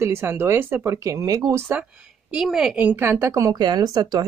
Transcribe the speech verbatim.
utilizando este porque me gusta y me encanta cómo quedan los tatuajes